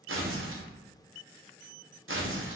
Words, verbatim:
(no speech)